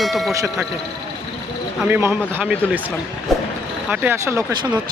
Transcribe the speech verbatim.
পর্যন্ত বসে থাকে। আমি মোহাম্মদ হামিদুল ইসলাম। হাটে আসার লোকেশন হচ্ছে